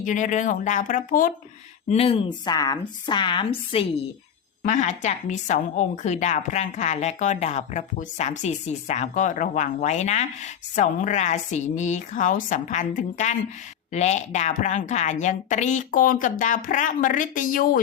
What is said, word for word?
อยู่ในเรือนของดาวพระพุธหนึ่ง สาม สาม สี่มหาจักรมีสององค์คือดาวพระอังคารและก็ดาวพระพุธสาม สี่ สี่ สามก็ระวังไว้นะสองราศีนี้เขาสัมพันธ์ถึงกันและดาวพระอังคารยังตรีโกณกับดาวพระมฤตยู